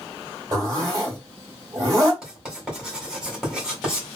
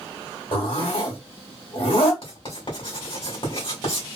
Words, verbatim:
(no speech)